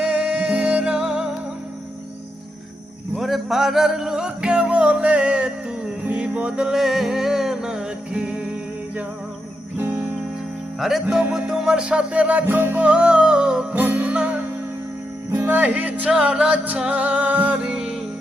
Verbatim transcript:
ওরে পাড়ার লোকে বলে তুমি বদলে নাকি যাও, আরে তবু তোমার সাথে রাখো গো কন্যা নাহি ছাড়া ছাড়ি।